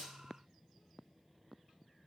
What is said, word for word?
(no speech)